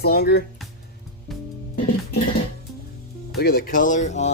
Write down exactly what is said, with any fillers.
longer. Look at the color on